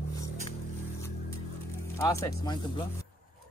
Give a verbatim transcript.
Ah, c'est, c'est moins de blanc.